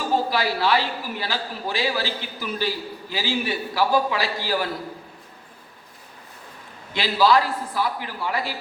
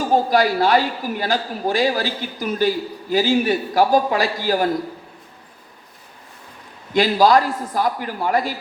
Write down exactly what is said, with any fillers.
போக்காய் நாய்க்கும் எனக்கும் ஒரே வரிக்கு துண்டை எரிந்து கவ்வ பழக்கியவன் என் வாரிசு சாப்பிடும் அழகை